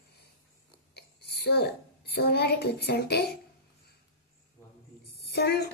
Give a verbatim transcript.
so solar eclipse అంటే sun